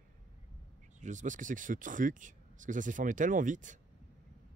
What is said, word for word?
Je sais pas ce que c'est que ce truc, parce que ça s'est formé tellement vite.